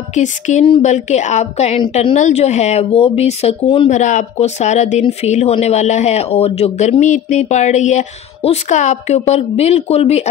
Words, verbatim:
आपकी स्किन बल्कि आपका इंटरनल जो है वो भी सुकून भरा आपको सारा दिन फील होने वाला है। और जो गर्मी इतनी पड़ रही है उसका आपके ऊपर बिल्कुल भी